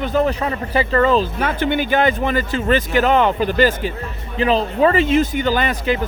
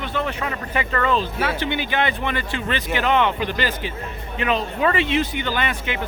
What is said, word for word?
was always trying to protect our O's. Yeah. Not too many guys wanted to risk yeah. it all for the biscuit. You know, where do you see the landscape